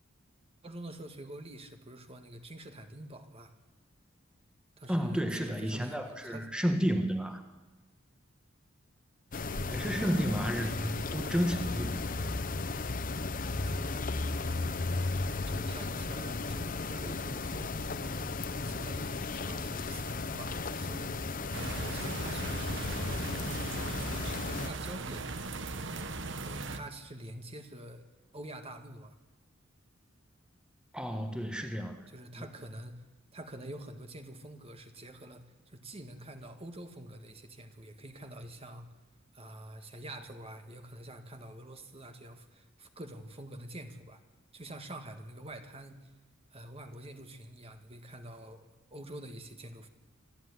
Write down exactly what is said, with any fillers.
高中的时候学过历史，不是说那个君士坦丁堡吧？它嗯，是对，是的，以前那不它是圣地嘛，对吧？还是圣地吗？还是都争抢地的？这个看起来这个可以可以说现在用的话是祭祀文化，但是首先它是大交界，它其实连接着欧亚大陆嘛。哦，对，是这样的。就是它可能它可能有很多建筑风格是结合了，就既能看到欧洲风格的一些建筑，也可以看到像啊、呃像亚洲啊，也有可能像看到俄罗斯啊这样各种风格的建筑吧。就像上海的那个外滩，呃万国建筑群一样，你可以看到欧洲的一些建筑